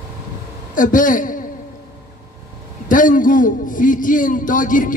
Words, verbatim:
ابي دنگو فيتين داگیر